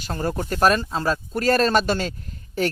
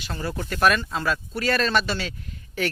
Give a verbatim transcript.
সংগ্রহ করতে পারেন। আমরা কুরিয়ারের মাধ্যমে